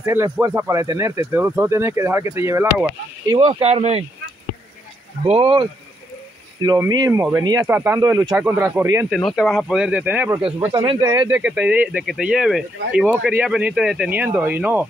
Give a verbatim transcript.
hacerle fuerza para detenerte, solo tienes que dejar que te lleve el agua. Y vos, Carmen, vos lo mismo, venías tratando de luchar contra la corriente, no te vas a poder detener porque supuestamente es de que te, de que te lleve y vos querías venirte deteniendo y no.